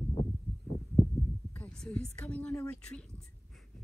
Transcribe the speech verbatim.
Okay, so who's coming on a retreat?